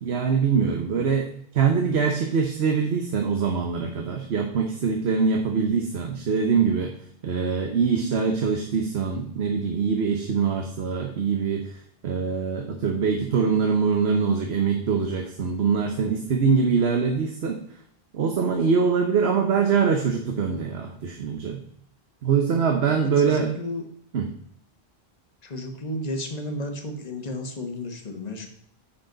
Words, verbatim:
Yani bilmiyorum. Böyle kendini gerçekleştirebildiysen o zamanlara kadar, yapmak istediklerini yapabildiysen, işte dediğim gibi e, iyi işlerde çalıştıysan, ne bileyim iyi bir eşin varsa, iyi bir e, atıyorum belki torunların morunların olacak, emekli olacaksın. Bunlar senin istediğin gibi ilerlediyse o zaman iyi olabilir ama bence hala çocukluk önde ya düşününce. O yüzden abi ben Ya böyle çocukluğu hı, çocukluğu geçmenin ben çok imkansız olduğunu düşünüyorum. Ben